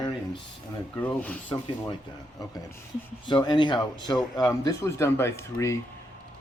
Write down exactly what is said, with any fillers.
and a girl who's something like that. Okay. So anyhow, so um, this was done by three